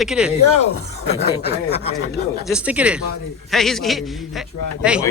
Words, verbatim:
Stick it in. Yo. Hey, hey, look. Just stick it in. Hey, he's he. Really hey.